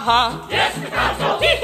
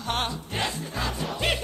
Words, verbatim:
Yes, Picasso.